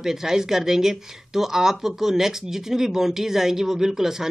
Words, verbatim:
पे थराइज कर देंगे तो आपको नेक्स्ट जितनी भी बाउंड्रीज आएंगी वो बिल्कुल आसान